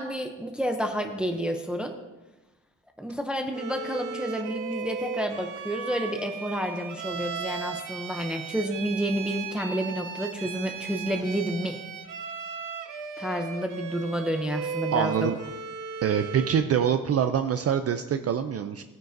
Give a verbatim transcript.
Bir, bir kez daha geliyor sorun. Bu sefer hani bir bakalım çözebilir miyiz diye tekrar bakıyoruz. Öyle bir efor harcamış oluyoruz yani aslında hani çözülmeyeceğini bilirken bile bir noktada çözümü, çözülebilir mi tarzında bir duruma dönüyor aslında biraz. Anladım. da. Ee, peki developerlardan vesaire destek alamıyor musun?